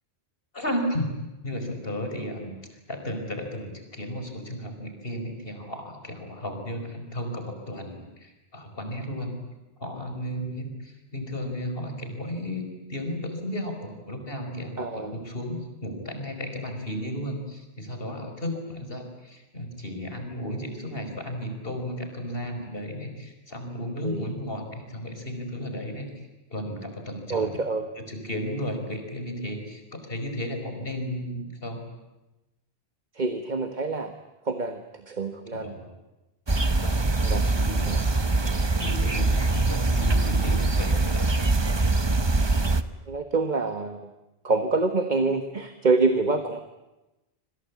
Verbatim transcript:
Như ở chỗ tớ thì, ờm, đã từng tớ đã từng chứng kiến một số trường hợp nghiện game ấy, thì họ, kiểu, hầu như là ăn thông cả một tuần ở quán net luôn. Họ như như bình thường thì họ, kiểu, mỗi tiếng tớ không biết họ ngủ lúc nào, kiểu, họ còn Ồ. gục xuống ngủ tại ngay tại cái bàn phím đấy luôn. Thì sau đó lại thức lại dậy, ờ, chỉ ăn uống chỉ suốt ngày chỉ có ăn mì tôm với cả cơm rang ở đấy này, xong uống nước, uống Ừm. nước ngọt này, xong vệ sinh các thứ ở đấy này, tuần cả một tuần Ôi trời. trời ơi! Tớ chứng kiến những người nghiện game như thế, cậu thấy như thế là có nên không? Thì theo mình thấy là không nên, thực sự không nên. Ờ. Không nên. Vì sao? Vì cái gì mà nó ảnh hưởng đến sức khỏe của cậu? Nói chung là cũng có lúc nó hay chơi game nhiều quá cũng